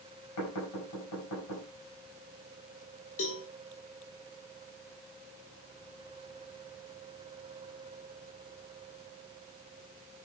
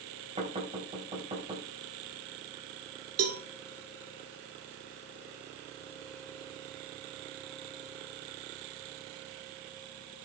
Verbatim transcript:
(no speech)